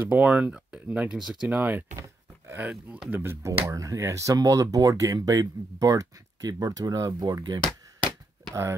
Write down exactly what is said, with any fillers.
was born in nineteen sixty-nine. Uh, it was born. Yeah, some other board game babe, birth, gave birth to another board game. Uh,